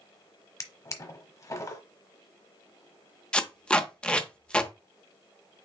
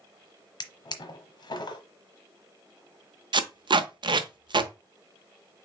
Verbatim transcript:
(no speech)